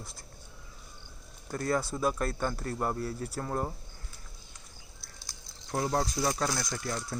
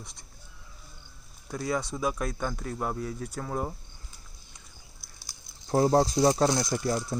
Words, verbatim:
गोष्टी. तर या सुद्धा काही तांत्रिक बाबी आहे ज्याच्यामुळं फळबाग सुद्धा करण्यासाठी अडचण